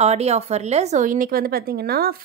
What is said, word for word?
ஆடி ஆஃபரில். ஸோ இன்றைக்கி வந்து பார்த்திங்கன்னா